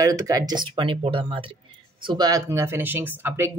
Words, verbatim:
கழுத்துக்கு அட்ஜஸ்ட் பண்ணி போடுற மாதிரி சூப்பராக இருக்குங்க ஃபினிஷிங்ஸ். அப்படியே